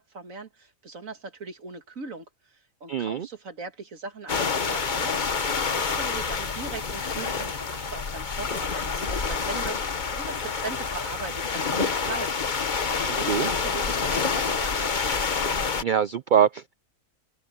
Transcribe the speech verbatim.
vermehren, besonders natürlich ohne Kühlung. Und Mhm. kaufst so verderbliche Sachen ein, dann direkt im Kühlschrank, packst du auf dein Schreibtisch und dann wird das Ende hundert Prozent verarbeitet, also ohne Fleisch. Das Mhm. klappt ja wirklich super. Ja, super.